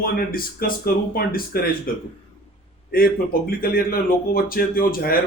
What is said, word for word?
અને ડિસ્કસ કરવું પણ ડિસ્કરેજ હતું. એ પબ્લિકલી એટલે લોકો વચ્ચે તેઓ જાહેર